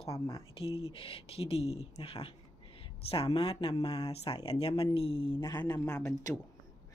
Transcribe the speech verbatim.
ความหมายที่ที่ดีนะคะสามารถนำมาใส่อัญมณีนะคะนำมาบรรจุ